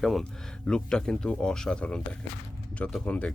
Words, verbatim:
কেমন লুকটা কিন্তু অসাধারণ। দেখেন যতক্ষণ দেখ